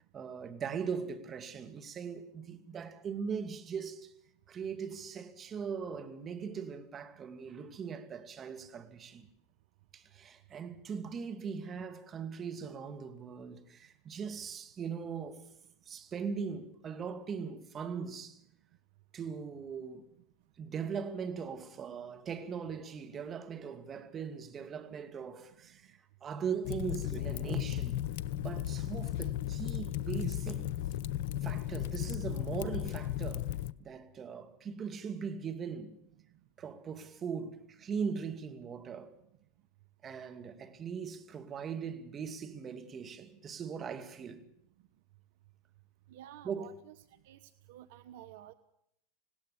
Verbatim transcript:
uh, died of depression. He's saying the, that image just created such a negative impact on me looking at that child's condition. And today we have countries around the world just, you know, f- spending, allotting funds to development of uh, technology, development of weapons, development of other things in a nation. But some of the key basic factors, this is a moral factor that uh, people should be given proper food, clean drinking water, and at least provided basic medication. This is what I feel. Yeah, What? what you said is true, and I also